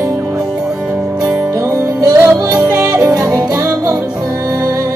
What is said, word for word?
Don't know what better I think I'm gonna find.